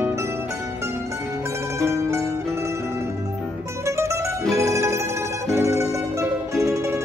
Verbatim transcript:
(no speech)